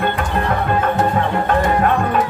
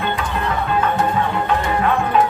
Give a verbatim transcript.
(no speech)